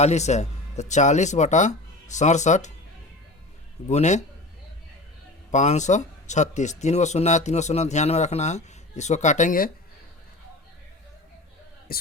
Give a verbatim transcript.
चालीस है तो चालीस बटा सड़सठ गुने पाँच सौ छत्तीस, तीन गो शून्य है, तीनों शून्य ध्यान में रखना है। इसको काटेंगे,